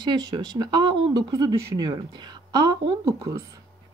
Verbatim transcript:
şey yaşıyor. Şimdi A on dokuzu düşünüyorum. A on dokuz